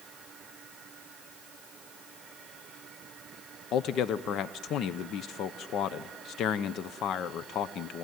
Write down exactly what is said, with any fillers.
Altogether, perhaps twenty of the beast folk squatted, staring into the fire or talking to one